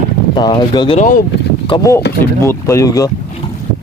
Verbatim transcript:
Tagagraw. Kabo. Sibot pa yuga.